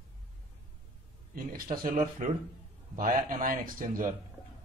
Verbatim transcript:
In extracellular fluid, via anion exchanger,